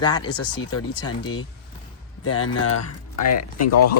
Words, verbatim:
that is a C thirty ten D, then uh, I think all hope